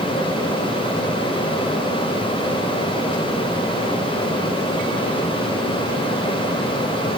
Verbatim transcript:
(no speech)